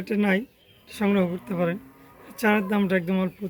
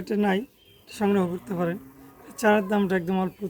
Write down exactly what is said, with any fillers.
এটা নাই সংগ্রহ করতে পারেন। চারার দামটা একদম অল্প,